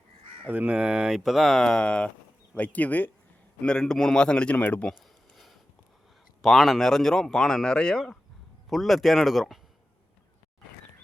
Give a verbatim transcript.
அது இப்போ தான் வைக்கிது. இன்னும் ரெண்டு மூணு மாதம் கழித்து நம்ம எடுப்போம். பானை நிறைஞ்சிரும். பானை நிறைய ஃபுல்லாக தேன் எடுக்கிறோம்.